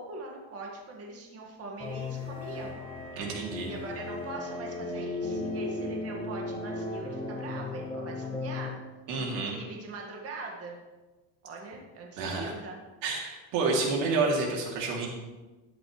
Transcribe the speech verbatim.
Lá no pote, quando eles tinham fome, eles comiam. Entendi. E agora eu não posso mais fazer isso. E aí, se ele vê o pote vazio, ele fica bravo, ele começa a miar. Uhum. Vive de madrugada. Olha, é um desafio, tá? Pô, eu ensino melhores aí pra seu cachorrinho.